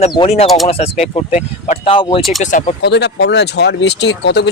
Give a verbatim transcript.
বলি না কখনো সাবস্ক্রাইব করতে, বাট তাও বলছি একটু সাপোর্ট। কতটা প্রবলেম, ঝড় বৃষ্টি কত